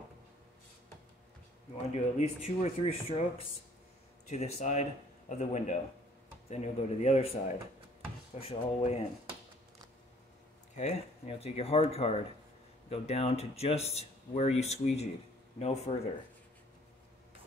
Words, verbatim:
You want to do at least two or three strokes to the side of the window. Then you'll go to the other side. Push it all the way in. Okay? And you'll take your hard card. Go down to just where you squeegeed. No further.